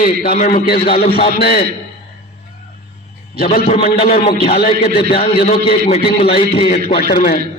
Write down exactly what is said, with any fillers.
Comrade Mukesh Ghalib साहब ने जबलपुर मंडल और मुख्यालय के दिव्यांगजनों की एक मीटिंग बुलाई थी हेडक्वार्टर में।